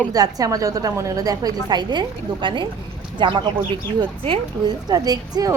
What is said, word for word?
যাচ্ছে আমার যতটা মনে হলো। দেখো এই যে সাইডে দোকানে জামা কাপড় বিক্রি হচ্ছে, টুরিস্টরা দেখছে।